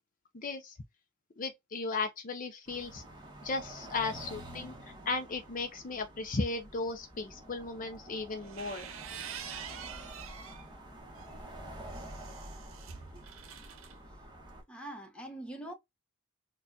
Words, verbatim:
this with you actually feels just as soothing, and it makes me appreciate those peaceful moments even more. Ah, and you know,